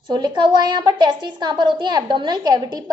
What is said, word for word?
सो so, लिखा हुआ है यहाँ पर टेस्टिस कहाँ पर होती है, एब्डोमिनल कैविटी पर